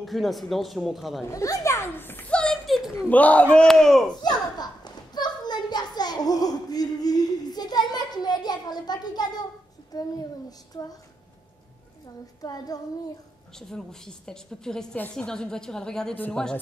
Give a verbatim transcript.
Aucune incidence sur mon travail. Regarde, s'enlève tes trous. Bravo. Tiens, papa, pour ton anniversaire. Oh, Billy. C'est Alma qui m'a aidé à faire le paquet cadeau. Tu peux me lire une histoire? J'arrive pas à dormir. Je veux mon fils, Ted. Je peux plus rester assise dans une voiture à le regarder de loin.